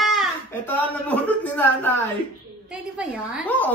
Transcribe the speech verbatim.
Ito ang nanunod ni nanay. Pwede ba yan? Oo.